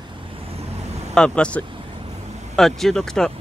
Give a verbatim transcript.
あ、バス、あ、じゅうろくと